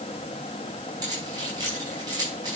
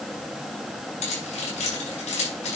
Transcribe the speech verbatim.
(no speech)